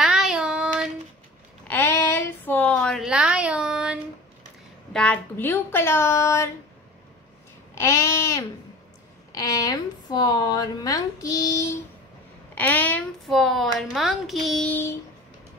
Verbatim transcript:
lion. L for lion. Dark blue color. M. M for monkey. M for monkey.